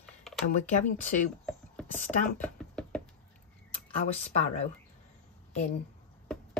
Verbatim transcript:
And we're going to stamp our sparrow in